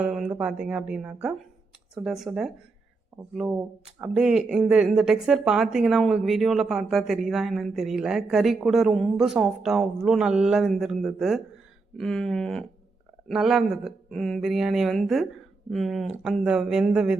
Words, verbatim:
அது வந்து பார்த்தீங்க அப்படின்னாக்கா சுட சுட அவ்வளோ அப்படியே இந்த இந்த டெக்ஸ்சர் பார்த்தீங்கன்னா உங்களுக்கு வீடியோவில் பார்த்தா தெரியுதா என்னன்னு தெரியல. கறி கூட ரொம்ப சாஃப்டாக அவ்வளோ நல்லா வெந்திருந்தது, நல்லா இருந்தது. பிரியாணி வந்து அந்த வெந்த விதம்